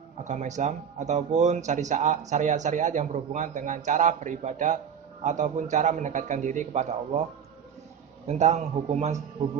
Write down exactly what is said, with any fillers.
agama Islam ataupun syariat-syariat yang berhubungan dengan cara beribadah ataupun cara mendekatkan diri kepada Allah, tentang hukuman hukum